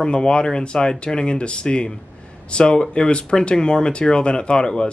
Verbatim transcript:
from the water inside turning into steam. So it was printing more material than it thought it was.